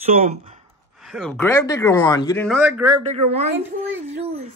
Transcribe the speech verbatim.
So, Gravedigger won. You didn't know that Gravedigger won? And who is lose?